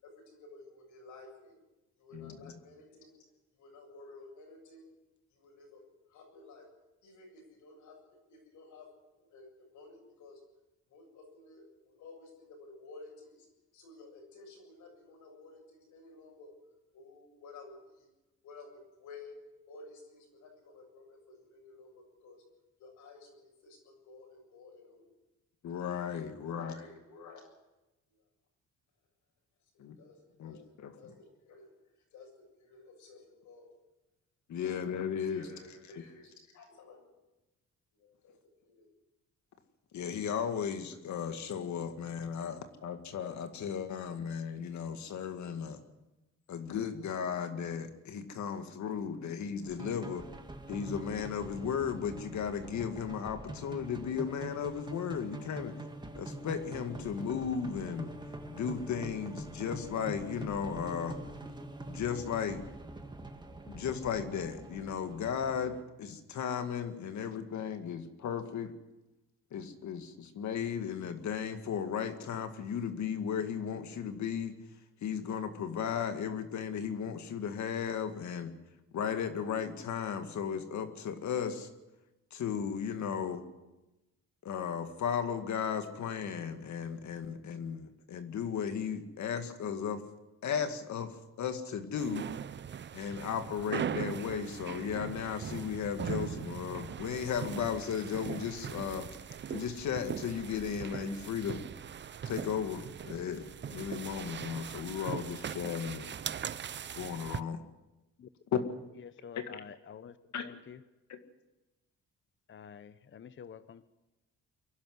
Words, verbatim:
everything about you will be lively. You will not lack anything. You will not worry about anything. You will live a happy life, even if you don't have if you don't have uh, the money, because most often we always think about the worldly things. So your attention will not be on the worldly things any longer. Oh, what I will eat, what I will wear, all these things will not become a problem for you any longer, because your eyes will be fixed on God and God alone. Right, right, right. So that's, that's, that's, the, that's the beauty of serving God. Yeah, that is. Yeah, he always uh, show up, man. I, I try. I tell him, man, you know, serving a, a good God, that he comes through, that he's delivered. He's a man of his word, but you got to give him an opportunity to be a man of his word. You can't expect him to move and do things just like, you know, uh, just like, just like that. You know, God, his timing and everything is perfect. It's, it's, it's made and ordained for a right time for you to be where he wants you to be. He's going to provide everything that he wants you to have, and right at the right time. So it's up to us to, you know, uh, follow God's plan and and and and do what he asks us of asks of us to do, and operate that way. So yeah, now I see we have Joseph. Uh, we ain't have a Bible study, Joe. We just uh, we just chat until you get in, man. You're free to take over at any moment, man. So we were all just chatting, going along. Yeah, so I I want to thank you. I let me say welcome